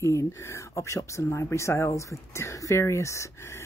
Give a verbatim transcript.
in op shops and library sales with various